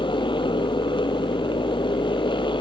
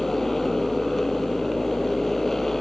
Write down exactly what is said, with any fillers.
(no speech)